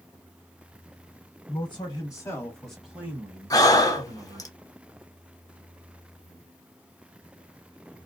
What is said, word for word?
Mozart himself was plainly a lover.